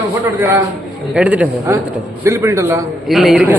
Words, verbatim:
Photo எடுக்கிறா? எடுத்துட்டேன் sir. எடுத்துட்டேன். டெலிட் பண்ணிட்டல? இல்ல இருக்கு